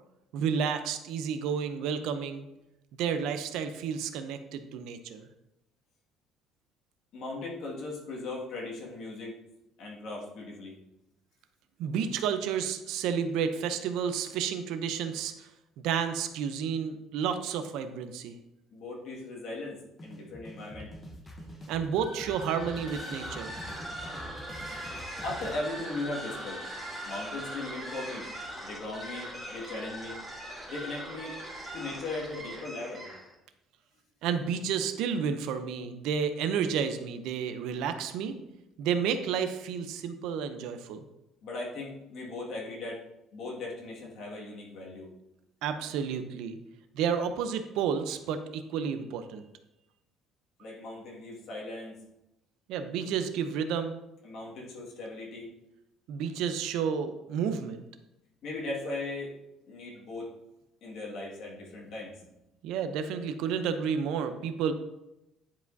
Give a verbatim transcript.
Relaxed, easygoing, welcoming. Their lifestyle feels connected to nature. Mountain cultures preserve tradition, music, and crafts beautifully. Beach cultures celebrate festivals, fishing traditions, dance, cuisine, lots of vibrancy. Both teach resilience in different environment. And both show harmony with nature. After everything we have discussed, mountains still mean for me. They ground me, they challenge me, they connect me to nature at a deeper level. And beaches still win for me. They energize me, they relax me, they make life feel simple and joyful. But I think we both agree that both destinations have a unique value. Absolutely. They are opposite poles but equally important. Like mountain gives silence, Yeah, beaches give rhythm, and mountains show stability. beaches show movement. Maybe that's why I need both in their lives at different times. Yeah, definitely couldn't agree more. People